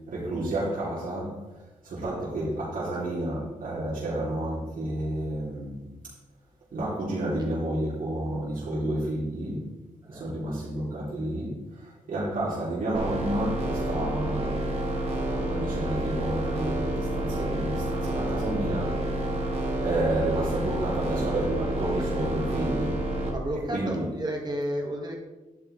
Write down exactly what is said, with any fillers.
reclusi a casa, soltanto che a casa mia eh, c'erano anche la cugina di mia moglie con i suoi due figli, che sono rimasti bloccati lì, e a casa di mia nonna stavano, come diceva che stanza a casa mia, è rimasta bloccata mia sorella con i suoi figli. Ma bloccato vuol dire che vuol dire